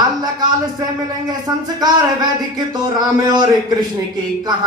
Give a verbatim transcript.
अल्लाह काल से मिलेंगे संस्कार वैदिक तो राम और कृष्ण की कहानी।